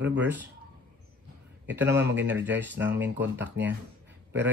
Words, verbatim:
reverse. Ito naman mag-energize ng main contact niya.